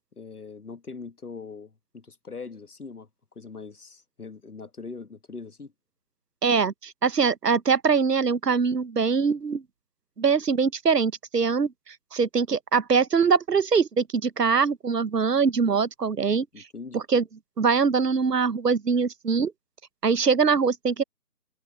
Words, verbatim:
É, não tem muito, muitos prédios, assim, é uma uma coisa mais é, natureza, natureza, assim? É, assim, a- até pra ir nela é um caminho bem, bem assim, bem diferente, que você anda, você tem que, a pé você não dá pra você ir, você tem que ir de carro, com uma van, de moto, com alguém, Entendi. porque vai andando numa ruazinha assim, aí chega na rua, você tem que